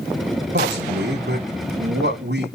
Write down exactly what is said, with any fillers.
possibly, but what we